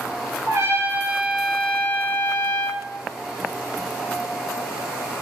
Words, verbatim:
(no speech)